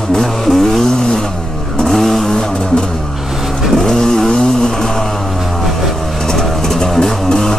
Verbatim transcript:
(no speech)